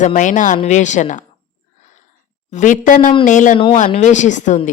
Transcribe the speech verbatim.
నిజమైన అన్వేషణ. విత్తనం నేలను అన్వేషిస్తుంది.